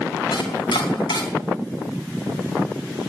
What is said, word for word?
(no speech)